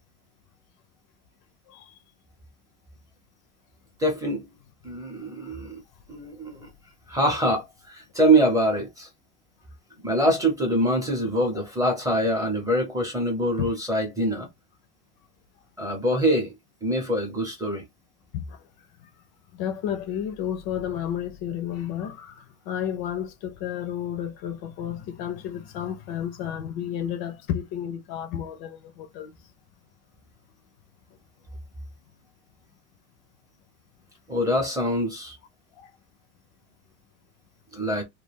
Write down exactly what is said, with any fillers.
Defin mm, Haha, tell me about it. My last trip to the mountains involved a flat tire and a very questionable roadside dinner. Uh, but hey, it made for a good story. Definitely, those are the memories you remember. I once took a road trip across the country with some friends, and we ended up sleeping in the car more than in the hotels. Oh, that sounds like